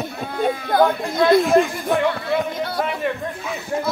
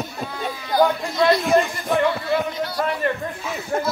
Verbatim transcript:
Congratulations, I hope you have a good time there.